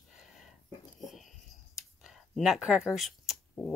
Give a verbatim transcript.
Nutcrackers.